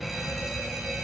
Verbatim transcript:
(no speech)